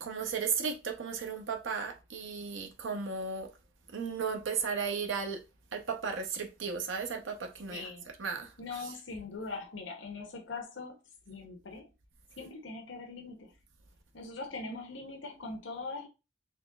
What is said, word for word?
como ser estricto, como ser un papá y como no empezar a ir al, al papá restrictivo, ¿sabes? Al papá que no deja Sí, hacer nada. no, sin duda. Mira, en ese caso siempre, siempre tiene que haber límites. Nosotros tenemos límites con todas